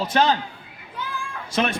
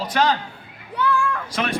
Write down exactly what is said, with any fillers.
Time. So let's